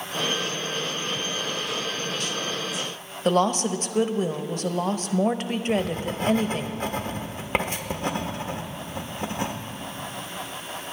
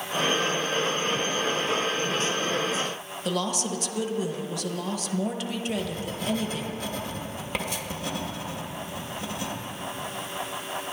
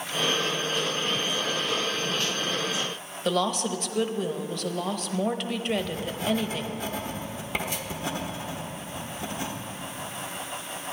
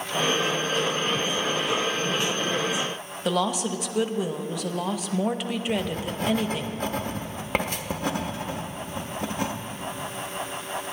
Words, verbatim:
The loss of its goodwill was a loss more to be dreaded than anything